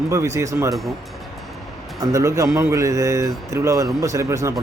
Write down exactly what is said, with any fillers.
ரொம்ப விசேஷமாக இருக்கும். அந்தளவுக்கு அம்மன் கோயில் திருவிழாவை ரொம்ப செலிப்ரேஷனாக பண்ணுவாங்க.